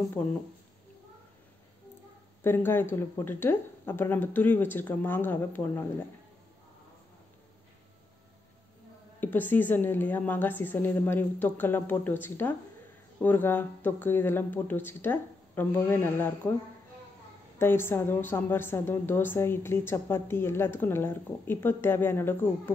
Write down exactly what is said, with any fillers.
போடணும். பெருங்காயத்தூள் போட்டுட்டு அப்புறம் நம்ம துருவி வச்சுருக்க மாங்காவை போடணும் அதில். இப்போ சீசன் இல்லையா, மாங்காய் சீசன், இது மாதிரி தொக்கெல்லாம் போட்டு வச்சுக்கிட்டா, ஊறுகாய் தொக்கு இதெல்லாம் போட்டு வச்சுக்கிட்டா ரொம்பவே நல்லாயிருக்கும். தயிர் சாதம், சாம்பார் சாதம், தோசை, இட்லி, சப்பாத்தி எல்லாத்துக்கும் நல்லாயிருக்கும். இப்போ தேவையான அளவுக்கு உப்பு